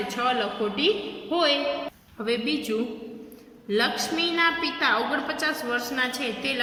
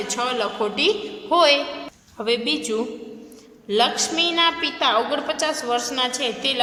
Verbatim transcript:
છ લખોટી હોય। હવે બીજું, લક્ષ્મીના પિતા ઓગણપચાસ વર્ષના છે તે